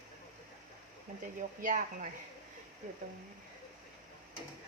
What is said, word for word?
มันจะยกยากหน่อยอยู่ตรงนี้